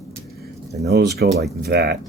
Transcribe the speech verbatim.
The nose go like that.